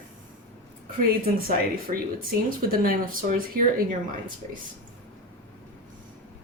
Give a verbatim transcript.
creates anxiety for you, it seems, with the Nine of Swords here in your mind space.